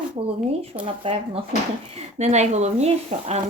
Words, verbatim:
найголовнішу, напевно, не найголовнішу, а